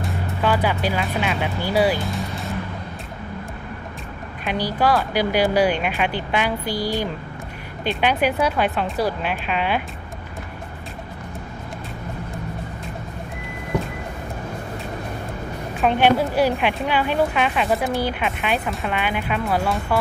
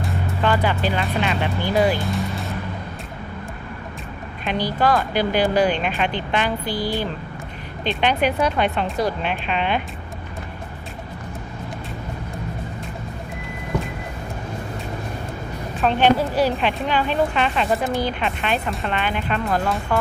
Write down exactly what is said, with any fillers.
ก็จะเป็นลักษณะแบบนี้เลยคันนี้ก็เดิมๆเลยนะคะติดตั้งฟิล์มติดตั้งเซ็นเซอร์ถอยสองจุดนะคะของแถมอื่นๆค่ะที่เราให้ลูกค้าค่ะก็จะมีถาดท้ายสัมภาระนะคะหมอนรองคอ